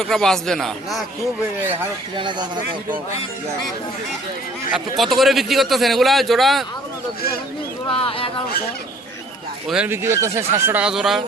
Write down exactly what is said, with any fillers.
বাঁচবে না না খুব আপনি কত করে বিক্রি করতেছেন এগুলা জোড়া? ওখানে বিক্রি করতেছে সাতশো টাকা জোড়া।